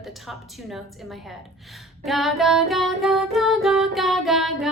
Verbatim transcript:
the top two notes in my head. Ga, ga, ga, ga, ga, ga, ga, ga, ga.